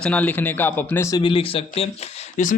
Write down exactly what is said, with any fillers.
रचना लिखने का आप अपने से भी लिख सकते हैं। इसमें